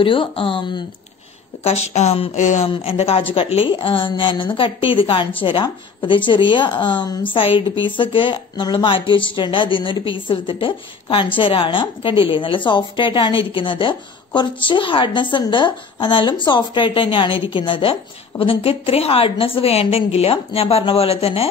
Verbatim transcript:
ഒരു കഷ് എന്താ കാജു കട്ട്ലി ഞാനൊന്ന് കട്ട് ചെയ്ത് കാണിച്ചു തരാം. അത് ചെറിയ സൈഡ് പീസൊക്കെ നമ്മൾ മാറ്റി വെച്ചിട്ടുണ്ട്. അതിൽ നിന്നൊരു പീസ് എടുത്തിട്ട് കാണിച്ചു തരാണ്. കണ്ടില്ലേ, നല്ല സോഫ്റ്റ് ആയിട്ടാണ് ഇരിക്കുന്നത്. കുറച്ച് ഹാർഡ്നെസ് ഉണ്ട്, എന്നാലും സോഫ്റ്റ് ആയിട്ട് തന്നെയാണ് ഇരിക്കുന്നത്. അപ്പൊ നിങ്ങൾക്ക് ഇത്രയും ഹാർഡ്നെസ് വേണ്ടെങ്കിൽ ഞാൻ പറഞ്ഞ പോലെ തന്നെ